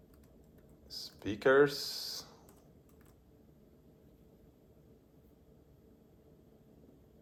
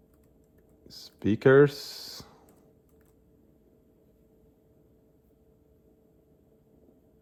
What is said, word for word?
speakers,